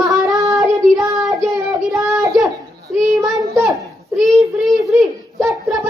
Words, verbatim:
Maharaj Dhiraj Yogiraj Shrimant Shri Shri Shri Chhatrapati